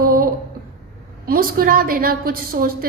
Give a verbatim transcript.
मुस्कुरा देना, कुछ सोचते